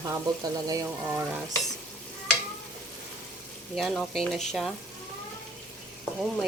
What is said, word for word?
Habol talaga yung oras. Yan, okay na siya. Oh my